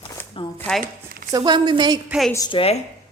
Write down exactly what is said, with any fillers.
Okay, so when we make pastry,